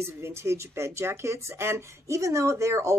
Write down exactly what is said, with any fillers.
vintage bed jackets, and even though they're all